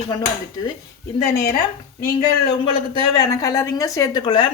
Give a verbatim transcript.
கொண்டு வந்துட்டு இந்த நேரம் நீங்கள் உங்களுக்கு தேவையான கலரிங்க சேர்த்துக்கொள்ள